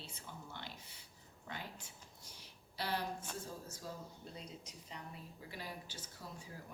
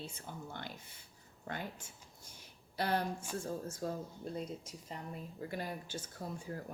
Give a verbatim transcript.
on life, right? Um, this is as well related to family. We're gonna just comb through it